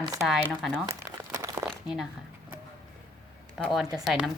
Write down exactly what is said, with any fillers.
ทรายเนาะค่ะเนาะนี่นะคะป้าออนจะใส่น้